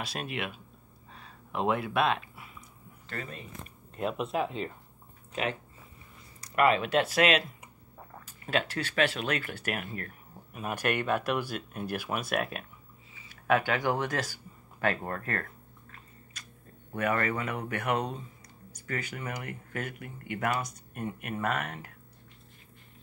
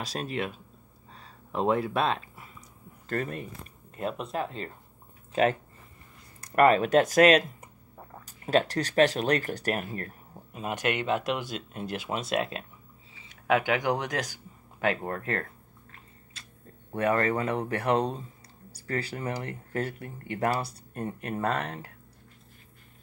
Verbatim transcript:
I send you a, a way to buy it. Through me. Help us out here. Okay? Alright, with that said, we got two special leaflets down here. And I'll tell you about those in just one second. After I go with this paperwork here. We already went over behold, spiritually, mentally, physically, you balanced in, in mind.